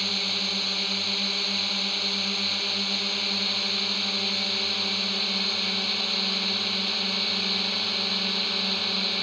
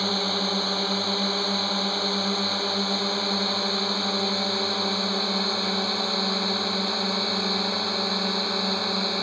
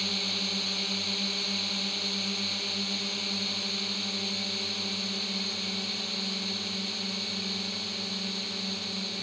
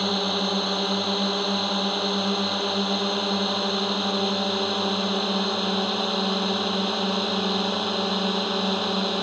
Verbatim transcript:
(no speech)